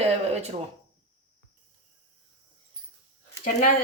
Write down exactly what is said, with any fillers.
வச்சுருவோம். சென்னா